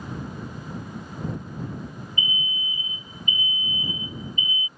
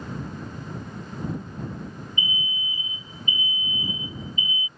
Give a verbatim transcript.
(no speech)